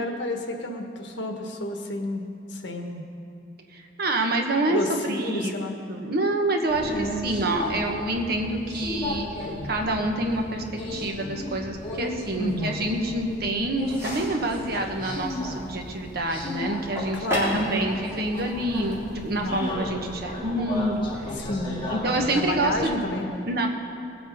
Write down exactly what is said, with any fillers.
quero parecer que eu não sou uma pessoa sem... sem... Ah, mas não é sobre isso. Não, mas eu acho que sim, ó. Eu entendo que cada um tem uma perspectiva das coisas, porque assim, o que a gente entende também é baseado na nossa subjetividade, né? No que a gente está também vivendo ali, na forma como a gente enxerga o mundo. Então eu sempre gosto... Não.